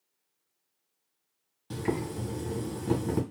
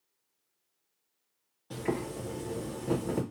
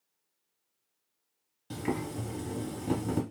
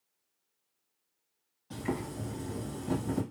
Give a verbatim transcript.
(no speech)